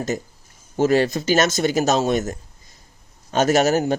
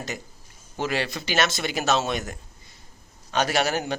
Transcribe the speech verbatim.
ஒரு fifteen arms வரைக்கும் தாங்கும் இது. அதுக்காக தான் இந்த